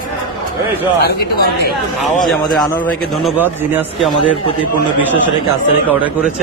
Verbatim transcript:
আমাদের আনোয়ার ভাইকে ধন্যবাদ, যিনি আজকে আমাদের প্রতি পূর্ণ বিশ্বাস রেখে আস্থা রেখে অর্ডার করেছে।